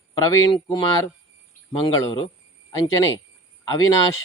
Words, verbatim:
ಪ್ರವೀಣ್ ಕುಮಾರ್ ಮಂಗಳೂರು. ಅಂಚನೆ ಅವಿನಾಶ್